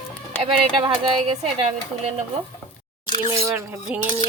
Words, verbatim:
এবার এটা ভাজা হয়ে গেছে, এটা আমি তুলে নেব। ডিম এবার ভেঙে নিয়ে